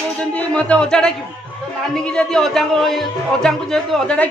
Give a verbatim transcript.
कहते मत अजा डाक नानी की जब अजा अजा को अजा